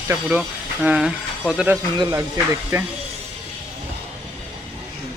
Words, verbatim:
এটা পুরো কতটা সুন্দর লাগছে দেখতে।